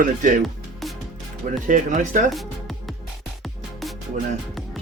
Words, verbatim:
What we're going to do, we're going to take an oyster, we're going to